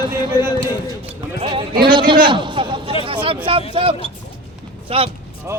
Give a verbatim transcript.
Tira, tira. Sab, sab, sab. Sab.